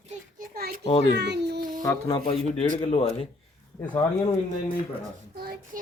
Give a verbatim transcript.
ਉਹ ਦੇਖ ਲਓ ਹੱਥ ਨਾਲ ਪਾਈ ਹੋਈ ਡੇਢ ਕਿਲੋ ਆ ਇਹ ਇਹ ਸਾਰੀਆਂ ਨੂੰ ਇੰਨਾ ਇੰਨਾ ਹੀ ਪੈਣਾ ਸੀ।